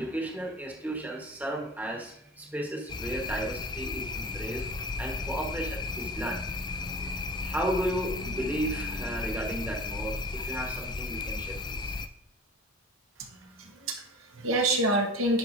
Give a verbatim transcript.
Educational institutions serve as spaces where diversity is embraced and cooperation is learned. How do you believe uh, regarding that more? If you have something, you can share, please. Yeah, sure. Thank